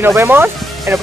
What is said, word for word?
Nos vemos en el